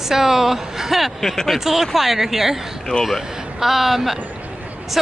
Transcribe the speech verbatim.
So it's a little quieter here. A little bit. Um,